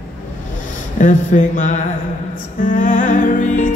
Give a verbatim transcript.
Effing my tarry